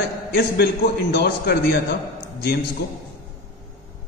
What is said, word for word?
इस बिल को इंडोर्स कर दिया था जेम्स को।